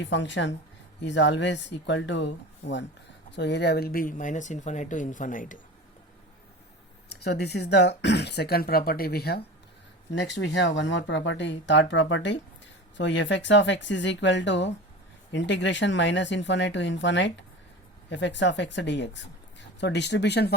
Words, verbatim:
function is always equal to one. So area will be minus infinite to infinite. So this is the second property we have. Next we have one more property, third property. So fx of x is equal to integration minus infinite to infinite fx of x dx. So distribution